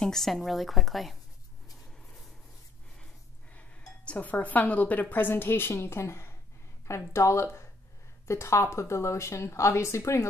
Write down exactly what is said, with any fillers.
sinks in really quickly. So for a fun little bit of presentation, you can kind of dollop the top of the lotion, obviously putting the